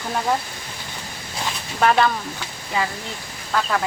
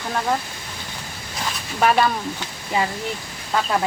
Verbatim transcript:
এখন আবার বাদাম আর পাতা